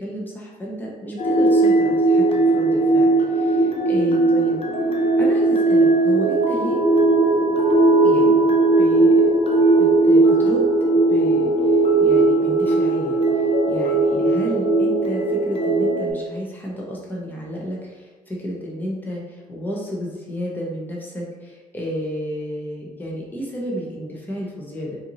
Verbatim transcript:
تتكلم صح، فأنت مش بتقدر تسيطر أو تتحكم في رد الفعل. آآ طيب أنا عايزة أسألك، هو أنت ليه يعني ب بت بترد ب يعني باندفاعية؟ يعني هل أنت فكرة إن أنت مش عايز حد أصلًا يعلّق لك، فكرة إن أنت واثق زيادة من نَفْسك، آآ يعني إيه سبب الاندفاع الفظيع ده؟